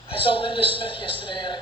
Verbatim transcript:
I saw Linda Smith yesterday at a